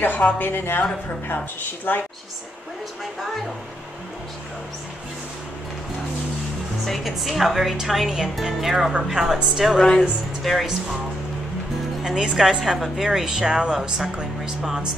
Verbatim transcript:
to hop in and out of her pouch as she'd like. She said, "Where's my bottle?" And there she goes. So you can see how very tiny and, and narrow her palate still right. is. It's very small. And these guys have a very shallow suckling response.